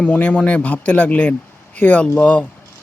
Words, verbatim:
মনে মনে ভাবতে লাগলেন, হে আল্লাহ,